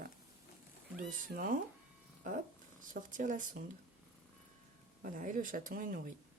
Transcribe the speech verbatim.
doucement, hop, sortir la sonde. Voilà, et le chaton est nourri.